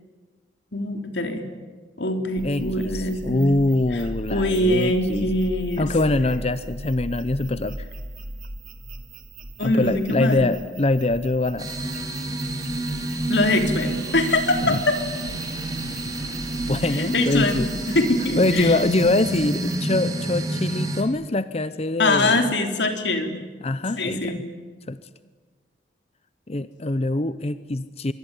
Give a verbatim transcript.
Uh, tres. O, P, X. Uh, la Uy, X. Aunque bueno, no, ya se, se me vino alguien súper rápido. Aunque la, la idea, la idea yo ganar. Los X-Men. Bueno, X-Men. Oye, yo, iba, yo iba a decir Xochitl Gómez, la que hace de... Ah, sí, Xochitl. Ajá. Sí, sí. Xochitl. W X Y.